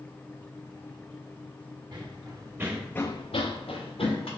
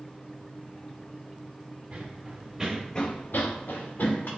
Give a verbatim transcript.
(no speech)